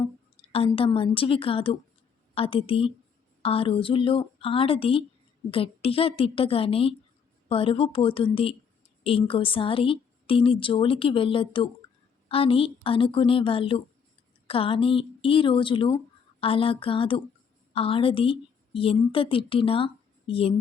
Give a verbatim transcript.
అంత మంచివి కాదు. అతిథి ఆ రోజుల్లో ఆడది గట్టిగా తిట్టగానే పరువు పోతుంది, ఇంకోసారి దీని జోలికి వెళ్ళొద్దు అని అనుకునేవాళ్ళు. కానీ ఈ రోజులు అలా కాదు. ఆడది ఎంత తిట్టినా ఎంత